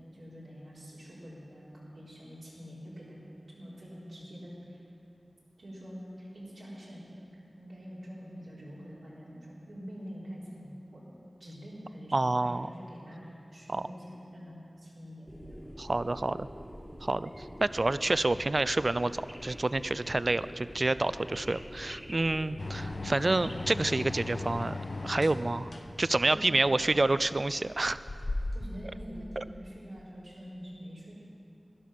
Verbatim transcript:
就是说等于他洗漱或者呢可不可以使用清点，就给他这么非常直接的，就是说 instruction， 应该用中文比较柔和的话叫怎么说？用命令来怎么或指令还是什么，反正就是给哦，他水好，东西让他清一点。好的，好的，好的。但主要是确实我平常也睡不了那么早，只是昨天确实太累了，就直接倒头就睡了。嗯，反正这个是一个解决方案，还有吗？就怎么样避免我睡觉中吃东西？我觉得你有可能就是睡觉的时候吃了东西没睡。